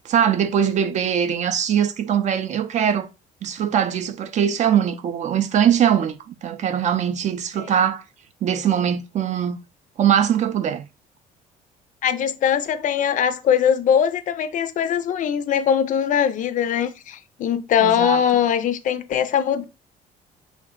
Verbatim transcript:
sabe? Depois de beberem, as tias que estão velhinhas. Eu quero desfrutar disso, porque isso é único, o instante é único. Então eu quero realmente desfrutar desse momento com, com o máximo que eu puder. A distância tem a- as coisas boas e também tem as coisas ruins, né? Como tudo na vida, né? Exato. Então, a gente tem que ter essa